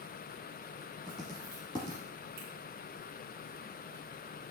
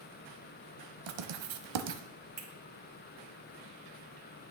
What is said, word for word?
(no speech)